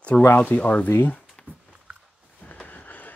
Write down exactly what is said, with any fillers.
throughout the R V.